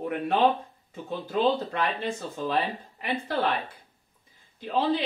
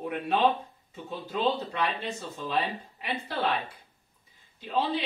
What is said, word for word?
or a knob to control the brightness of a lamp and the like. The only